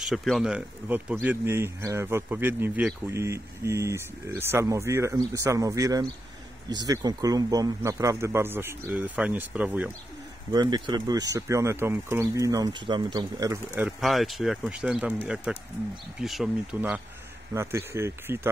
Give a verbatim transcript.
Szczepione w, odpowiedniej, w odpowiednim wieku i, i salmowirem, salmowirem i zwykłą kolumbą naprawdę bardzo fajnie sprawują. Gołębie, które były szczepione tą kolumbiną, czy tam tą R P, czy jakąś ten tam, jak tak piszą mi tu na, na tych kwitach,